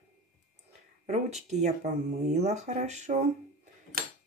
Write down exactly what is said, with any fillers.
Ручки я помыла хорошо.